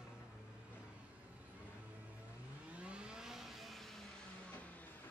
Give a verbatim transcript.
(no speech)